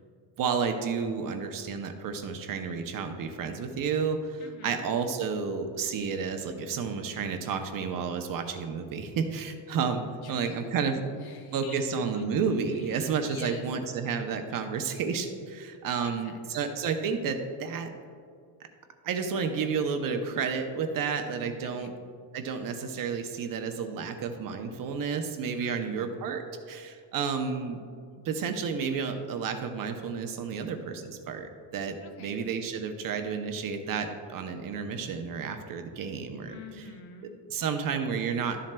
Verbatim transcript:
While I do understand that person was trying to reach out and be friends with you, I Mhm. also see it as, like, if someone was trying to talk to me while I was watching a movie. Um, I'm like, I'm kind of True. focused on the movie as much as I Yes. want to have that conversation. Um, so Exactly. so I think that that I just wanna give you a little bit of credit with that, that I don't I don't necessarily see that as a lack of mindfulness maybe on your Mhm. part. Um, potentially maybe a a lack of mindfulness on the other person's part, that maybe Okay. they should have tried to initiate that on an intermission or after the game or, uh, Mhm. sometime where you're not